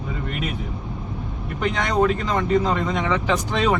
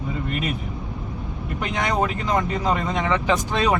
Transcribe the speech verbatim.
ഒരു വീഡിയോ ചെയ്തു. ഇപ്പം ഞാൻ ഓടിക്കുന്ന വണ്ടി എന്ന് പറയുന്നത് ഞങ്ങളുടെ ടെസ്റ്റ് ഡ്രൈവ്